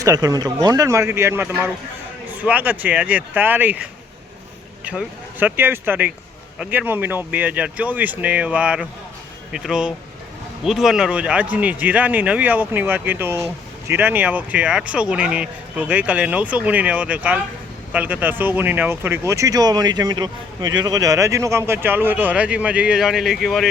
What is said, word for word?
નમસ્કાર ખેડૂત મિત્રો, ગોંડલ માર્કેટ યાર્ડમાં તમારું સ્વાગત છે। આજે તારીખ સત્યાવીસ તારીખ અગિયારમો મહિનો બે હજાર ચોવીસને વાર મિત્રો બુધવારના રોજ આજની જીરાની નવી આવકની વાત કરીએ તો જીરાની આવક છે આઠસો ગુણીની। તો ગઈકાલે નવસો ગુણીની આવક, કાલ કાલ કરતાં સો ગુણીની આવક થોડીક ઓછી જોવા મળી છે। મિત્રો તમે જોઈ શકો છો હરાજીનું કામકાજ ચાલુ હોય, તો હરાજીમાં જઈએ જાણી લઈએ કે વાર